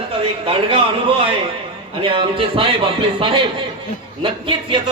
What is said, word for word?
एक दांडगा अनुभव आहे आणि आमचे साहेब आपले साहेब नक्कीच